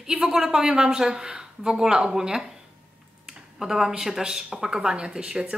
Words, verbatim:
I w ogóle powiem Wam, że w ogóle ogólnie podoba mi się też opakowanie tej świecy.